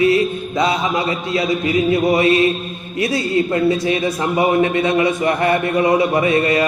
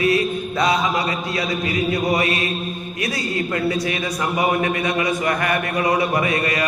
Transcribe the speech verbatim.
ദാഹമകറ്റി അത് പിരിഞ്ഞുപോയി. ഇത് ഈ പെണ്ണ് ചെയ്ത സംഭവം നബി തങ്ങൾ സ്വഹാബികളോട് പറയുകയാണ്.